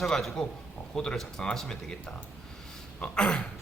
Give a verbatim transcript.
하셔가지고 어, 코드를 작성하시면 되겠다. 어,